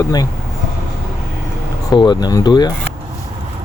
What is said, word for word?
Холодним дує.